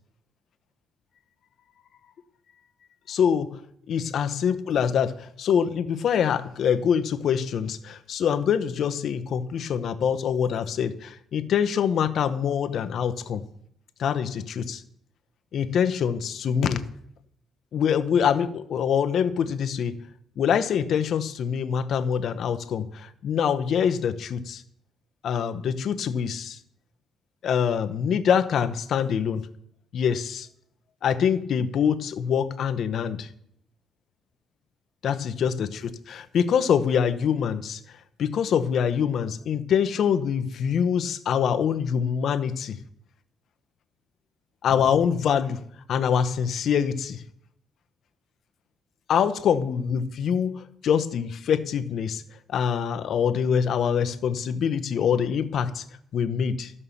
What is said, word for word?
So it's as simple as that. So before I uh, go into questions, so I'm going to just say in conclusion about all what I've said. Intention matter more than outcome. That is the truth. Intentions to me, we, we, I mean, or let me put it this way. Will I say intentions to me matter more than outcome? Now, here is the truth. Um, the truth is um, neither can stand alone. Yes, I think they both work hand in hand. That is just the truth. Because of we are humans, because of we are humans, intention reveals our own humanity, our own value, and our sincerity. Outcome will reveal just the effectiveness uh, or the res- our responsibility or the impact we made.